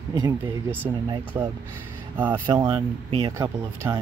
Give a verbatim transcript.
in Vegas in a nightclub uh, fell on me a couple of times.